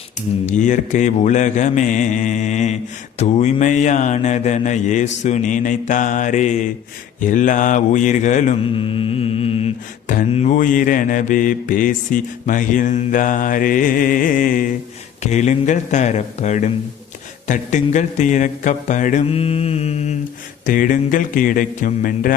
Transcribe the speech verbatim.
இயற்கை உலகமே தூய்மையானதென இயேசு நினைத்தாரே. எல்லா உயிர்களும் தன் உயிரெனவே பேசி மகிழ்ந்தாரே. கேளுங்கள் தரப்படும், தட்டுங்கள் திறக்கப்படும், தேடுங்கள் கிடைக்கும் என்ற